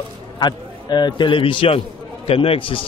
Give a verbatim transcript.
a, eh, televisión, que no existía.